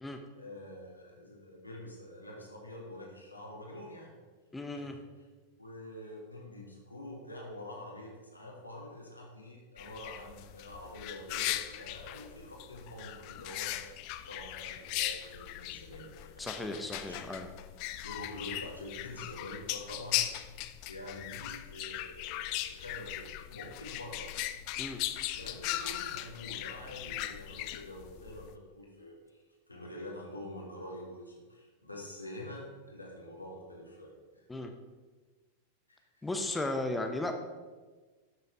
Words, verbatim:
إمم. آآ بيلبس لابس أبيض ولابس شعره مجنون يعني. إمم، إمم، إمم. واتنين بيمسكوا له وبتاع ووراه عربية إسعاف، وعربية الإسعاف دي عبارة عن عربية كده وفي خط النوم اللي هو طبعًا ال ال صحيح، صحيح، أيوه. الظروف اللي بيطلع بيلبسها طبعًا يعني آآ كانت مؤثرة. إمم. في المجلات عندهم والجرايد والش بس هنا لأ، الموضوع مختلف شوية. إمم. بُص يعني لأ